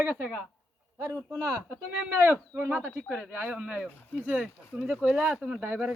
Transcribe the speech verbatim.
গেছে গা আরে উঠতো না তুমি এমনি আয়ো তোমার মাথা ঠিক করে দে আয়ো আমি আয়ো কিছে তুমি যে কইলা তোমার ড্রাইভার